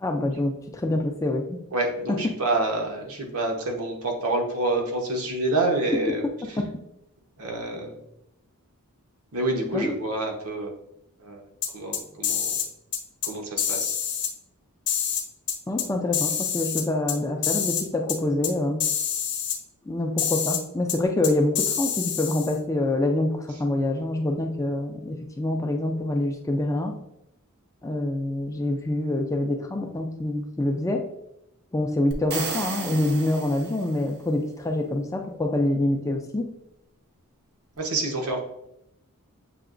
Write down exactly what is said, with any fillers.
Ah, bah, tu tu es très bien placé, oui. Ouais, donc je suis pas, je suis pas un très bon porte-parole pour, euh, pour ce sujet-là, mais, euh, mais oui, du coup, je Oui. vois un peu euh, comment, comment, comment ça se passe. Non, c'est intéressant. Je pense qu'il y a des choses à, à faire, des pistes à proposer. euh, non, pourquoi pas. Mais c'est vrai qu'il y a beaucoup de trains aussi qui peuvent remplacer euh, l'avion pour certains voyages, hein. Je vois bien que, effectivement, par exemple, pour aller jusque Berlin, euh, j'ai vu euh, qu'il y avait des trains maintenant qui, qui le faisaient. Bon, c'est huit heures de train, hein, au lieu d'une heure en avion, mais pour des petits trajets comme ça, pourquoi pas les limiter aussi? Ouais, c'est ce qu'ils ont fait.